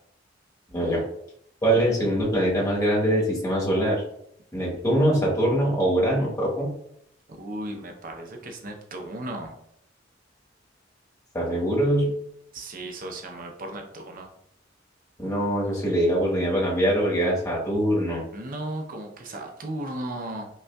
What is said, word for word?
Bueno, ¿cuál es el segundo planeta más grande del sistema solar? ¿Neptuno, Saturno o Urano, papu? Uy, me parece que es Neptuno. ¿Estás seguros? Sí, socio, me voy por Neptuno. No, yo sí le di la oportunidad para cambiarlo porque era Saturno. No, como que Saturno.